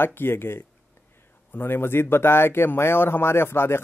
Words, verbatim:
किए गए। उन्होंने मज़ीद बताया कि मैं और हमारे अफराद